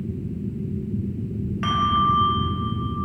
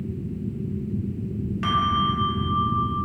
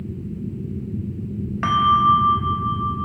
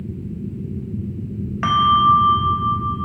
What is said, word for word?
(no speech)